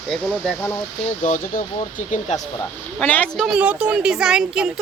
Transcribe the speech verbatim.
এগুলো দেখানো হচ্ছে জর্জেটের উপর চিকেন কাজ করা, মানে একদম নতুন ডিজাইন কিন্তু